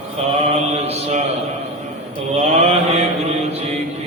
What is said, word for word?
Khalsa Waheguru ji.